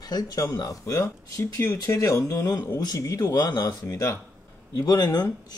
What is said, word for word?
팔 점 나왔고요. 씨피유 최대 온도는 오십이 도가 나왔습니다. 이번에는